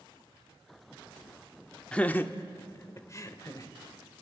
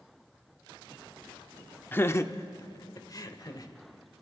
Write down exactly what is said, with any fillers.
(no speech)